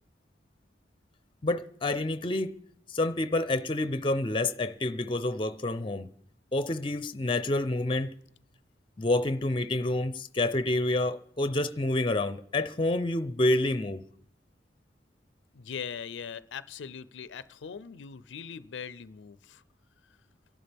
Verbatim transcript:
But ironically, some people actually become less active because of work from home. Office gives natural movement, walking to meeting rooms, cafeteria, or just moving around. At home, you barely move. Yeah, yeah, absolutely. At home, you really barely move.